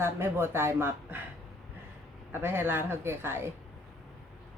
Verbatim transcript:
ตัดไม่โบตายหมักเอาไปให้ร้านเขาแก้ไข